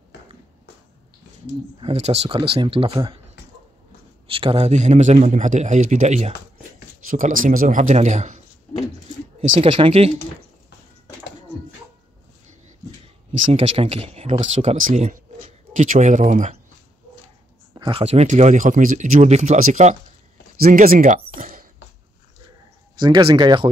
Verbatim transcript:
هذا تاع السكر الاصلي مطلع في الشكاره هذه. هنا مازال ما عندهم حتى حياة بدائيه، السكر الاصلي مازال محافظين عليها. ياسين كاش كانكي ياسين كاش كانكي لغه السكر الاصليين كيتشوا يهضروا هما. ها خاطر وين تلقاو هذه خوكم يتجول بكم في الاصدقاء. زنقه زنقه زنقه زنقه يا خويا.